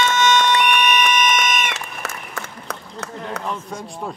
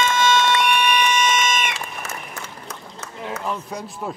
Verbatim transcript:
Al Fenster